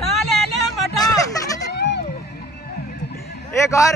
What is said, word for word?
एक और